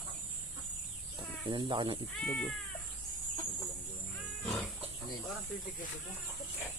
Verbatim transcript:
Yan ang laki ng itlog oh. Parang titig ka dito.